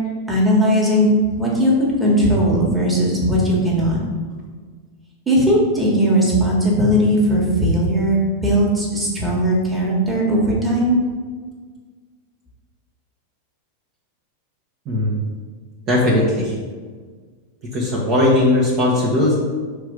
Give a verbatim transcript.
analyzing what you could control versus what you cannot. Do you think taking responsibility for failure builds stronger character over time? Hmm, definitely, because avoiding responsibility